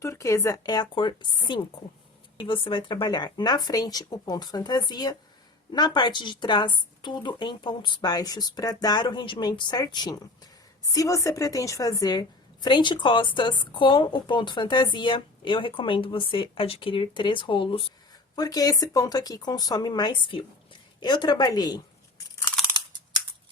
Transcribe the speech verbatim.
turquesa é a cor cinco. E você vai trabalhar na frente o ponto fantasia, na parte de trás, tudo em pontos baixos, para dar o rendimento certinho. Se você pretende fazer frente e costas com o ponto fantasia, eu recomendo você adquirir três rolos, porque esse ponto aqui consome mais fio. Eu trabalhei